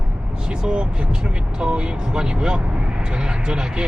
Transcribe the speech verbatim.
시속 백 킬로미터인 구간이고요. 저는 안전하게